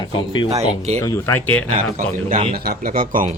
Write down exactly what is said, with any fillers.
กล่องฟิลกล่องต้องอยู่ใต้เก๊ะนะครับกล่องอยู่ตรงนี้นะครับแล้วก็กล่อง